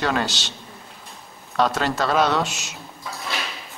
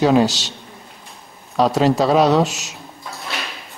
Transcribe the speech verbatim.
a treinta grados